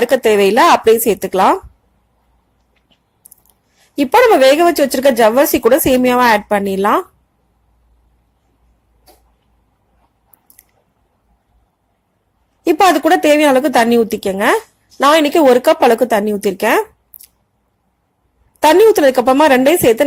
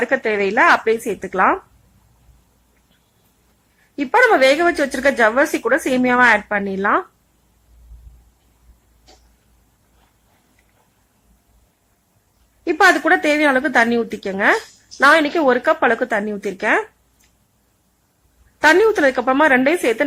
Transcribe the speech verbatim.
வறுக்க தேவையில்லை, அப்படியே சேர்த்துக்கலாம். இப்போ நம்ம வேக வச்சு வச்சிருக்க ஜவ்வரிசி கூட சேமியாவா ஆட் பண்ணிடலாம். இப்போ அது கூட தேவையான அளவுக்கு தண்ணி ஊத்திக்கங்க. நான் இன்னைக்கு ஒரு கப் அளவுக்கு தண்ணி ஊத்திருக்கேன். தண்ணி ஊத்துனதுக்கு அப்புறமா ரெண்டையும் சேர்த்து